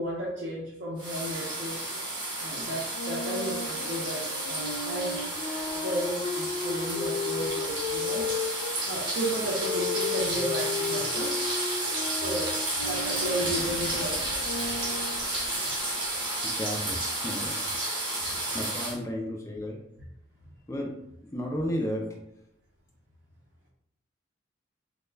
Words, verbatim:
want a change from home to that that time is something that uh, I very fully appreciate, you know uh, super appreciate and give back to myself. So that's what I'm doing for that's what I'm trying to say, that well, not only that,